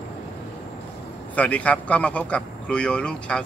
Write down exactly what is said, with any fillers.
สวัสดีครับก็มาพบกับครูโยลูกชาว